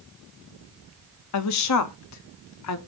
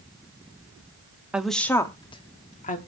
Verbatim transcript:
I was shocked. I,